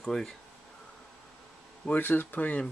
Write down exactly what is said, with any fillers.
Like, we're just playing